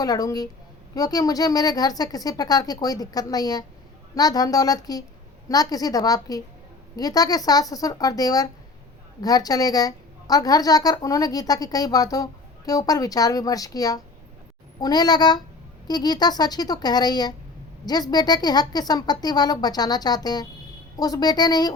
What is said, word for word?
लड़ूंगी, क्योंकि मुझे मेरे घर से किसी प्रकार की कोई दिक्कत नहीं है, ना धन दौलत की, ना किसी दबाव की। गीता के सास ससुर और देवर घर चले गए और घर जाकर उन्होंने गीता की कई बातों के ऊपर विचार विमर्श किया। उन्हें लगा कि गीता सच ही तो कह रही है। जिस बेटे के हक की संपत्ति वह लोग बचाना चाहते हैं, उस बेटे ने ही